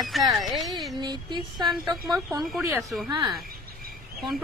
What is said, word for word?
আচ্ছা এই নীতিশান্তক মই ফোন কৰি আছো হা